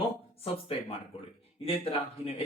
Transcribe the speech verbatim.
Subscribe ಮಾಡ್ಕೊಳ್ಳಿ. ಇದೇ ತರ ಇನ್ನು